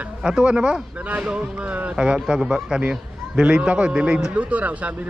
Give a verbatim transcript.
Atuan na ba? Nanalo ang uh, Kag kanina. Delayed ako, delayed. Luto raw, sabi